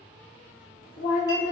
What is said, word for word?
Why then